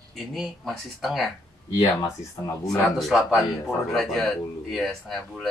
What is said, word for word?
ini masih setengah. Iya, masih setengah bulan. seratus delapan puluh derajat. Iya, setengah bulan.